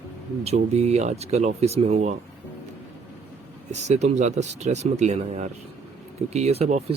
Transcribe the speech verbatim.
जो भी आजकल ऑफिस में हुआ, इससे तुम ज़्यादा स्ट्रेस मत लेना यार, क्योंकि ये सब ऑफिस